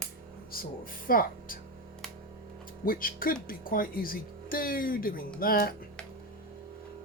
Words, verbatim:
sort of fucked, which could be quite easy to do, doing that.